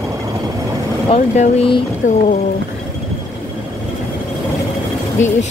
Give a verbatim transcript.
all the way to the